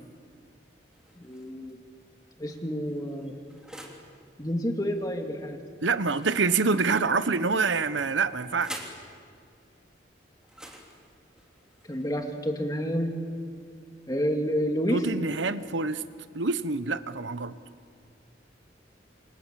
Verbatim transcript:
اسمه جنسيته ايه طيب الحاج؟ لا ما قلت لك جنسيته انت كده هتعرفه لان هو ما لا ما ينفعش. كان بيلعب في توتنهام. لويس توتنهام فورست. لويس مين؟ لا طبعا غلط.